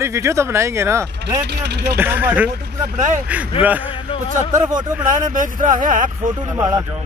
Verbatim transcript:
Video तो बनाएंगे ना, वीडियो फोटो पूरा बनाए, पचहत्तर फोटो बनाए मैं जितना है फोटो नहीं मारा।